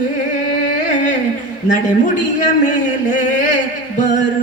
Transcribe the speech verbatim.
ನಡೆಮುಡಿಯ ಮೇಲೆ ಬರು